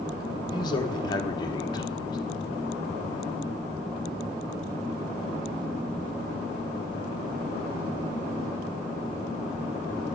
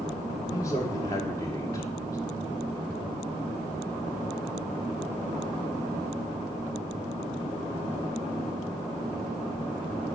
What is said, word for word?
These are the aggregating tones.